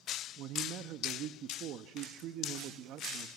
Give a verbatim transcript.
When he met her the week before, she had treated him with the utmost